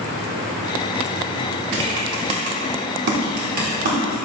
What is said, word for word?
(no speech)